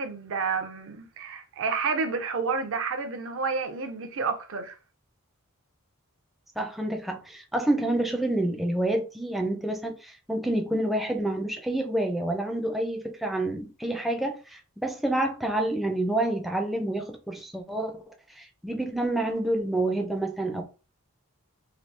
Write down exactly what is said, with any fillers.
حابب الحوار ده، حابب ان هو يدي فيه اكتر. صح، عندك حق. اصلا كمان بشوف ان ال- الهوايات دي، يعني انت مثلا ممكن يكون الواحد ما عندوش اي هواية ولا عنده اي فكرة عن اي حاجة، بس مع التعلم يعني ان هو يتعلم وياخد كورسات، دي بتنمي عنده الموهبة مثلا، او